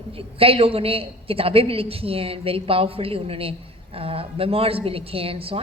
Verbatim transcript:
कई लोगों ने किताबें भी लिखी हैं, वेरी पावरफुली उन्होंने मेमोइर्स भी लिखे हैं एंड सो ऑन।